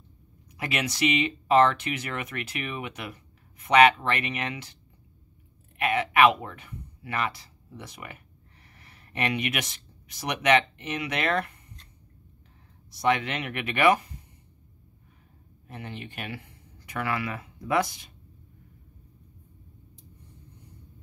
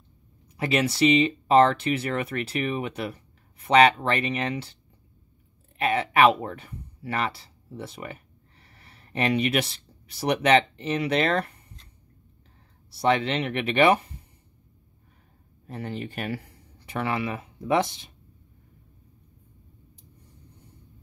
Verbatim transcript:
Again, C R two zero three two with the flat writing end outward, not this way. And you just slip that in there, slide it in, you're good to go. And then you can turn on the, the bust.